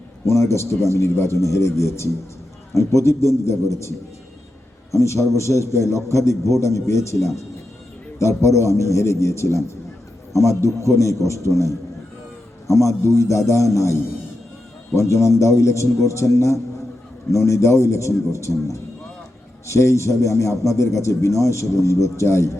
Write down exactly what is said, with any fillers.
ওনার কাছ থেকে আমি নির্বাচনে হেরে গিয়েছি, আমি প্রতিদ্বন্দ্বিতা করেছি, আমি সর্বশেষ প্রায় লক্ষাধিক ভোট আমি পেয়েছিলাম, তারপরেও আমি হেরে গিয়েছিলাম। আমার দুঃখ নেই, কষ্ট নেই, আমার দুই দাদা নাই, পঞ্চনন্দাও ইলেকশন করছেন না, ননীদাও ইলেকশন করছেন না। সেই হিসাবে আমি আপনাদের কাছে বিনয়ের সাথে অনুরোধ চাই,